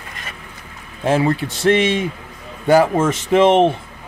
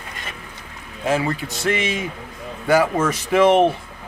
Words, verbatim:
And we can see that we're still